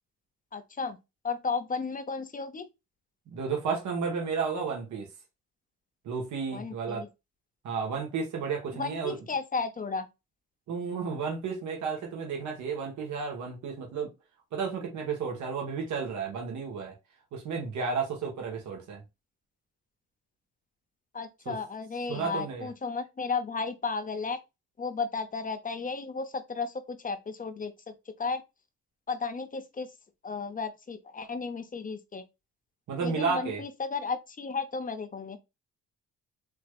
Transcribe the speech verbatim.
अच्छा, और top one में कौन सी होगी? जो जो फर्स्ट नंबर पे मेरा होगा वन पीस, लूफी वन वाला। पीस? हाँ, वन पीस से बढ़िया कुछ नहीं वन है। पीस और कैसा है थोड़ा? तुम वन पीस मेरे ख्याल से तुम्हें देखना चाहिए वन पीस यार। वन पीस मतलब पता है उसमें कितने एपिसोड्स हैं? वो अभी भी चल रहा है, बंद नहीं हुआ है। उसमें ग्यारह सौ से ऊपर एपिसोड्स हैं। अच्छा, सु, अरे सुना यार तुमने? पूछो मत, मेरा भाई पागल है। वो बताता रहता है यही, वो सत्रह सौ कुछ एपिसोड देख सक चुका है। पता नहीं किस किस वेब सी एनिमे सीरीज के। मतलब लेकिन मिला वन के? पीस अगर अच्छी है तो मैं देखूंगी।